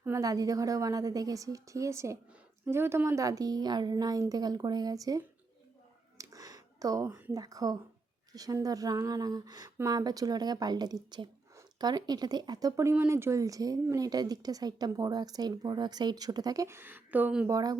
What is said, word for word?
আমার দাদিদের ঘরেও বানাতে দেখেছি, ঠিক আছে। যেহেতু আমার দাদি আর না ইন্তেকাল করে গেছে, তো দেখো কী সুন্দর রাঙা রাঙা। মা আবার চুলাটাকে পাল্টে দিচ্ছে, কারণ এটাতে এত পরিমাণে জ্বলছে, মানে এটার দিকটা সাইডটা বড়, এক সাইড বড় এক সাইড ছোটো থাকে, তো বড়া